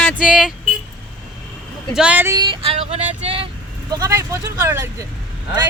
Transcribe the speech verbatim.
আছে জয়াদি আর ওখানে আছে বোকা ভাই প্রচুর ভালো লাগছে। জয়